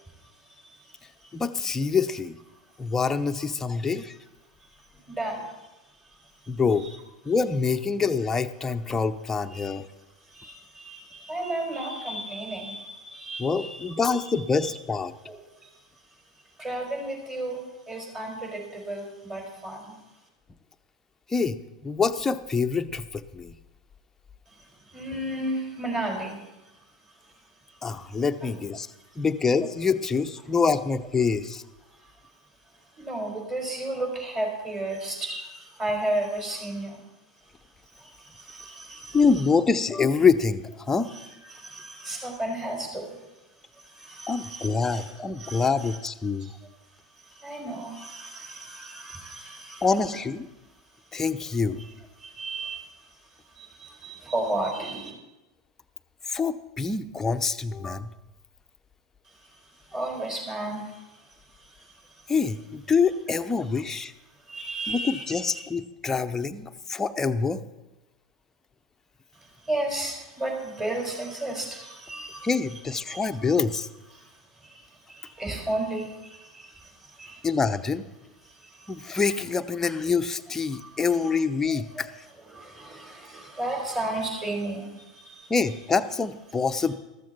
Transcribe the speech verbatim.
But seriously, Varanasi someday? Done. Bro, we're making a lifetime travel plan here. And I'm not complaining. Well, that's the best part. Traveling with you is unpredictable but fun. Hey, what's your favorite trip with me? Hmm, Manali. Ah, let me guess. Because you threw snow at my face. No, because you look happiest I have ever seen you. You notice everything, huh? Someone has to. I'm glad. I'm glad it's you. I know. Honestly, thank you For what? for being constant, man. Always, man. Hey, do you ever wish we could just keep traveling forever? Yes, but bills exist. Hey, destroy bills. If only. Imagine waking up in a new city every week. That sounds dreamy. Hey, that's impossible.